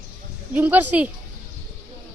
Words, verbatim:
Zoom করছি।